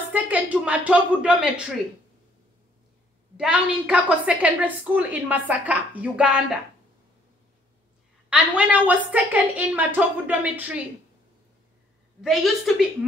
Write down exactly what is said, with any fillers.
taken to Matovu Dormitory down in Kako Secondary School in Masaka, Uganda. And when I was taken in Matovu Dormitory, there used to be